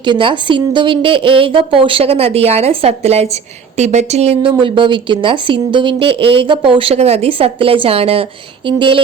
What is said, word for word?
സിന്ധുവിന്റെ ഏക പോഷക നദിയാണ് സത്ലജ്. ടിബറ്റിൽ നിന്നും ഉത്ഭവിക്കുന്ന സിന്ധുവിന്റെ ഏക പോഷക നദി സത്ലജ് ആണ്. ഇന്ത്യയിലെ